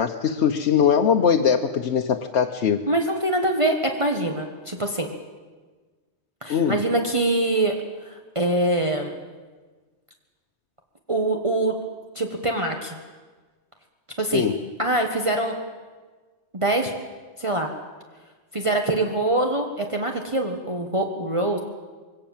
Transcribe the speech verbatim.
Acho que sushi não é uma boa ideia pra pedir nesse aplicativo. Mas não tem nada a ver. É, imagina, tipo assim. Hum. Imagina que é, o, o tipo temaki. Tipo assim, ah, fizeram dez, sei lá. Fizeram aquele rolo. É temaki aquilo? O, o roll?